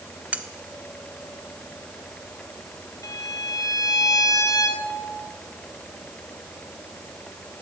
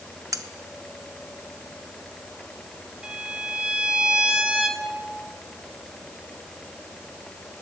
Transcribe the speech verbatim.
(no speech)